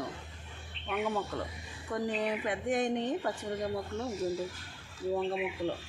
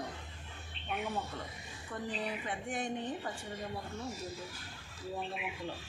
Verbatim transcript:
వంగ మొక్కలు కొన్ని పెద్ద అయినాయి, పచ్చిమిరపకాయ మొక్కలు ఉంటుంది ఈ వంగ మొక్కలు.